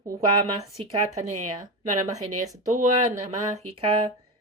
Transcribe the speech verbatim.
Wama sikatanea, Nana Mahene Satua, Nama Hika,